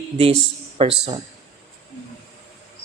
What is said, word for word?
this person.